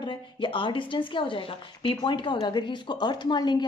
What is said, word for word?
रहा है, ये आर डिस्टेंस क्या हो जाएगा, पी पॉइंट क्या होगा, अगर ये इसको अर्थ मान लेंगे